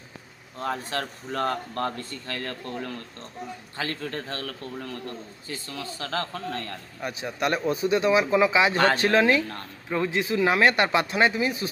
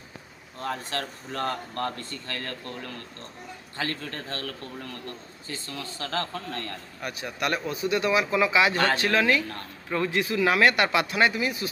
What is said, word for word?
Ulcer ফুলা বা বেশি খাইলে প্রবলেম হতো, খালি পেটে থাকলে প্রবলেম হতো, সেই সমস্যাটা এখন নাই আর। আচ্ছা, তাহলে ওষুধে তোমার কোনো কাজ হচ্ছিল না, প্রভু যিশুর নামে তার প্রার্থনায় তুমি সুস্থ